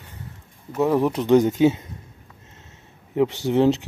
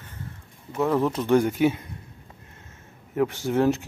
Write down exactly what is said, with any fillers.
Agora os outros dois aqui, eu preciso ver onde que